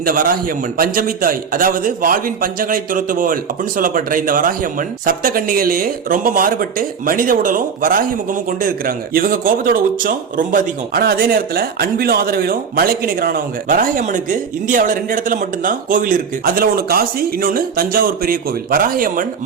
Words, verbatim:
இந்த வராகி அம்மன் பஞ்சமி தாய், அதாவது வாழ்வின் பஞ்சங்களை துரத்துபவள் அப்படின்னு சொல்லப்படுற இந்த வராகி அம்மன் சப்த கன்னிகளிலேயே ரொம்ப மாறுபட்டு மனித உடலும் வராகி முகமும் கொண்டு இருக்கிறாங்க. இவங்க கோபத்தோட உச்சம் ரொம்ப அதிகம். ஆனா அதே நேரத்துல அன்பிலும் ஆதரவிலும் மலைக்கு நிகரானவங்க. வராகி அம்மனுக்கு இந்தியாவில ரெண்டு இடத்துல மட்டும்தான் கோவில் இருக்கு. அதுல ஒண்ணு காசி, இன்னொன்னு தஞ்சாவூர் பெரிய கோவில். வராகி அம்மன்